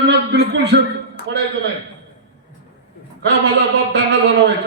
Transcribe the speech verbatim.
बिलकुल पडायचं नाही का माझा बाप दांगा झाला व्हायचा.